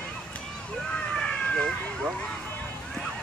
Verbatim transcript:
Go, go.